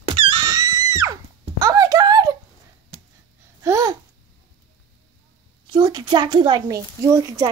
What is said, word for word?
Oh my god! Huh? You look exactly like me. You look exactly